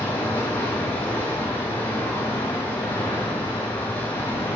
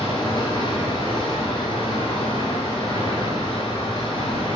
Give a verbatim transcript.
(no speech)